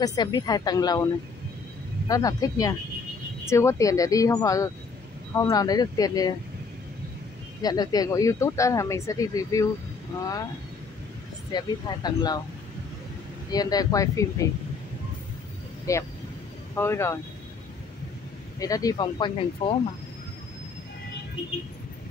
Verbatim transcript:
cái xe buýt hai tầng lầu này rất là thích nha. Chưa có tiền để đi, không vào hôm nào lấy được tiền thì nhận được tiền của YouTube đó là mình sẽ đi review. Đó, xe buýt hai tầng lầu. Đi đến đây quay phim thì đẹp thôi rồi, vì đã đi vòng quanh thành phố mà.